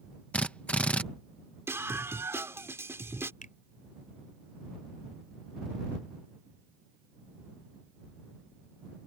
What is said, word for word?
(no speech)